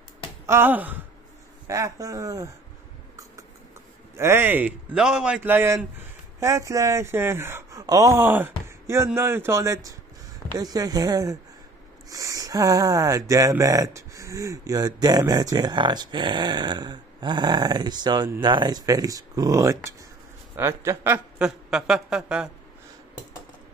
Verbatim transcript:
Oh! Ah, uh. Hey! No, White Lion! That's listen. Oh! You know you toilet. Listen. Ah, damn it. You damn it, you house. Ah, it's so nice, very good.